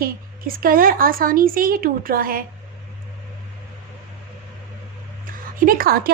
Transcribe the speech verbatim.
किस कदर आसानी से ये टूट रहा है। ये मैं खा के